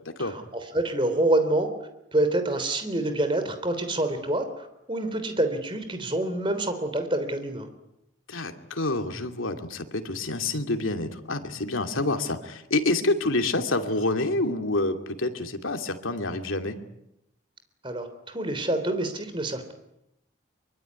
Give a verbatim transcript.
D'accord. En fait, leur ronronnement peut être un signe de bien-être quand ils sont avec toi ou une petite habitude qu'ils ont même sans contact avec un humain. D'accord, je vois. Donc ça peut être aussi un signe de bien-être. Ah, ben c'est bien à savoir ça. Et est-ce que tous les chats savent ronronner ou heu, peut-être, je sais pas, certains n'y arrivent jamais? Alors, tous les chats domestiques ne savent pas.